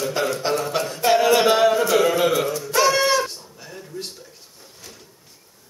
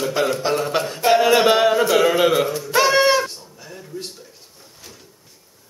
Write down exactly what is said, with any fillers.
Mad respect.